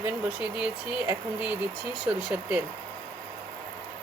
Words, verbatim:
Oven বসিয়ে দিয়েছি, এখন দিয়ে দিচ্ছি সরিষার তেল।